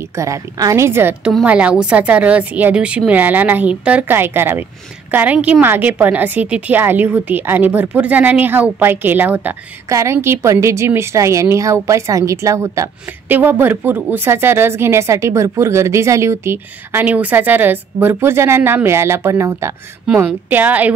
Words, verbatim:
करावी। आणि जर तुम्हाला उसाचा रस या दिवशी मिळाला नाही तर काय करावे, कारण की मागे पण अशी तिथी आली होती आणि भरपूर जणांनी हा उपाय केला होता, कारण की पंडितजी मिश्रा यांनी हा उपाय सांगितला होता। तेव्हा भरपूर उसाचा रस घेण्यासाठी भरपूर गर्दी झाली होती आणि उसाचा रस भरपूर जणांना मिळाला पण नव्हता। मग त्या